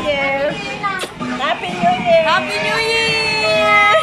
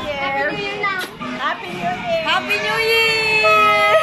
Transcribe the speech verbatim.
Happy New Year! Happy New Year! Happy New Year!